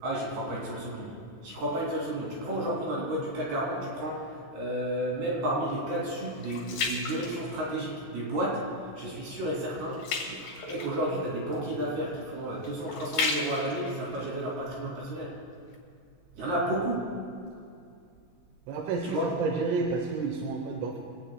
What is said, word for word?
Ah, j'y crois pas une seule seconde. J'y crois pas une seule seconde. Tu prends aujourd'hui dans les boîtes du C A C quarante, tu prends euh, même parmi les quatre sud des, des directions stratégiques des boîtes, je suis sûr et certain qu'aujourd'hui, tu as des banquiers d'affaires qui font deux cents à trois cents mille euros à l'année qui ne savent pas gérer leur patrimoine personnel. Il y en a beaucoup. Après, tu ne vas pas gérer parce qu'ils sont en mode banque.